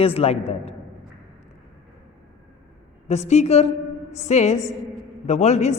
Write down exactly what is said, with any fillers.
is like that. The speaker says the world is